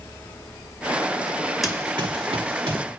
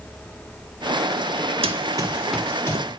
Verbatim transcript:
(no speech)